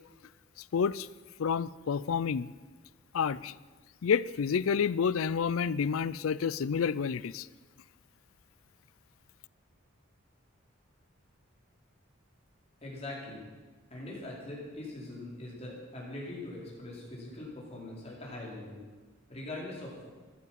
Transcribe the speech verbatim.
sports from performing arts. Yet physically both environment demand such a similar qualities.